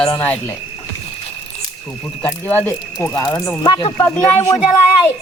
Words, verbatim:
ના એટલે સુપુટ કાઢી દેવા દે કોક આવે તો પગલા મોજા લાયા